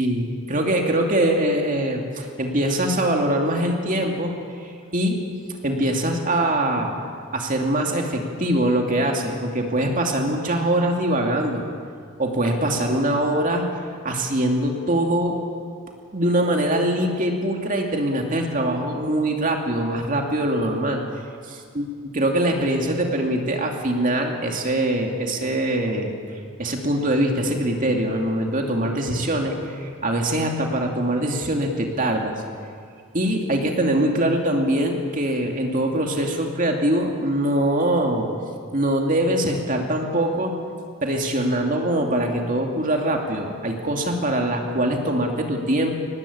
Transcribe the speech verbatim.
Y creo que, creo que eh, eh, empiezas a valorar más el tiempo y empiezas a, a ser más efectivo en lo que haces, porque puedes pasar muchas horas divagando o puedes pasar una hora haciendo todo de una manera limpia y pulcra y terminaste el trabajo muy rápido, más rápido de lo normal. Creo que la experiencia te permite afinar ese, ese, ese punto de vista, ese criterio en el momento de tomar decisiones. A veces hasta para tomar decisiones te tardas. Y hay que tener muy claro también que en todo proceso creativo no, no debes estar tampoco presionando como para que todo ocurra rápido. Hay cosas para las cuales tomarte tu tiempo